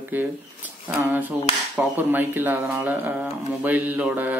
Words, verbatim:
இருக்கு. So proper mic இல்லாதனால மொபைலோட